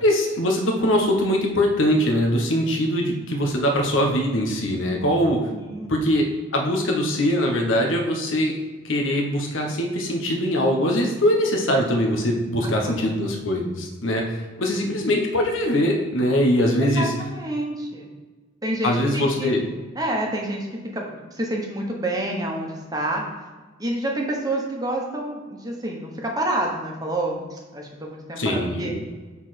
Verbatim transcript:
Mas você tocou num assunto muito importante, né, do sentido de que você dá para sua vida em si, né. Qual porque a busca do ser, na verdade, é você querer buscar sempre sentido em algo. Às vezes não é necessário também você buscar sentido nas coisas, né. Você simplesmente pode viver, né, e às vezes Tem às gente vezes que que você é, tem gente que fica se sente muito bem aonde está, e já tem pessoas que gostam de, assim, não ficar parado, né, fala: "Ó, acho que estou muito tempo parado", porque Sim.